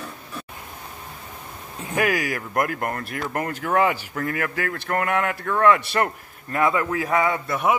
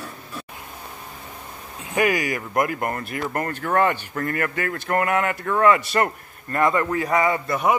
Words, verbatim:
Hey everybody, Bones here, Bones Garage, just bringing the update what's going on at the garage. So now that we have the hub